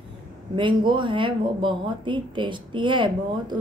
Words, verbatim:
mango है वो बहुत ही टेस्टी है, बहुत